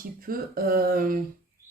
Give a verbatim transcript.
petit peu... Euh,